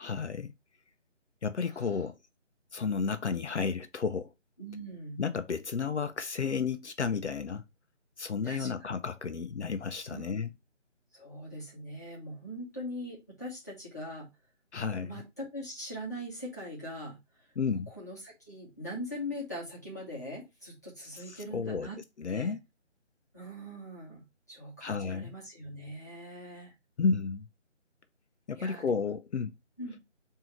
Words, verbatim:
はい。やっぱりこう、その中に入ると、うん。なんか別な惑星に来たみたいな、そんなような確かに。感覚になりましたね。そうですね。もうほんとに私たちがはい。全く知らない世界が、もううん。この先何千メーター先までずっと続いてるんだなっそうですて、ね。うーん、そう感じられはい。ますよね。うん。やっぱりいや、でもこううん。うん。